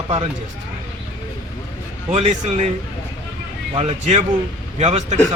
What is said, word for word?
వ్యాపారం చేస్తున్నారు. పోలీసుల్ని వాళ్ళ జేబు వ్యవస్థకు